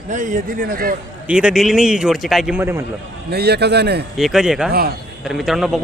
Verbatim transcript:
नाही हे दिली ना जोड. ही तर दिली नाही ही जोडची काय किंमत आहे म्हटलं? नाही एकच आहे. नाही एकच आहे का? तर मित्रांनो बघू